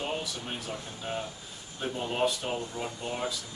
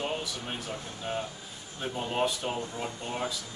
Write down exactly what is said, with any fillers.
It also means I can uh, live my lifestyle of riding bikes and